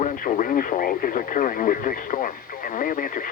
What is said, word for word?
Torrential rainfall is occurring with this storm and may lead to